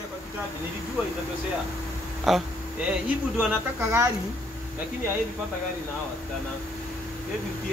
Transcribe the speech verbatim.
Nilijua itatosea. Ah. Eh, hivi ndio anataka gari lakini haezi pata gari na hawa sana. Hebu